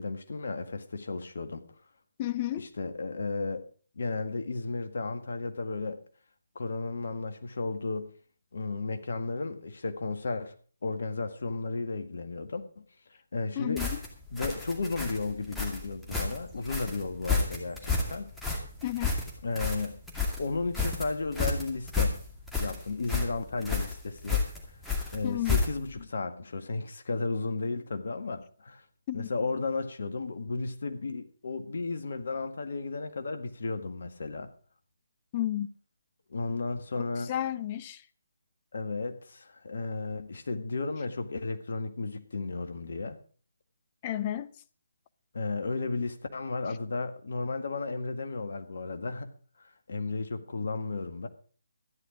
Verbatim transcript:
demiştim ya, Efes'te çalışıyordum. Hı hı. İşte e, e, genelde İzmir'de, Antalya'da böyle koronanın anlaşmış olduğu ım, mekanların işte konser organizasyonlarıyla ilgileniyordum. E, Hı Şimdi hı. ve çok uzun bir yol gibi görünüyordu bana. Uzun da bir yol bu arada gerçekten. Hı hı. E, Onun için sadece özel bir liste yaptım. İzmir-Antalya listesi. E, Hı. sekiz buçuk saatmiş. O seninkisi kadar uzun değil tabii ama mesela oradan açıyordum. Bu, bu liste bir, o bir İzmir'den Antalya'ya gidene kadar bitiriyordum mesela. Hı. Ondan Çok sonra güzelmiş. evet, e, işte diyorum ya çok elektronik müzik dinliyorum diye. Evet. E, öyle bir listem var. Adı da normalde bana Emre demiyorlar bu arada. Emre'yi çok kullanmıyorum ben.